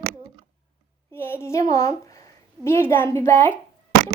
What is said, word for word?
ve limon, birden biber,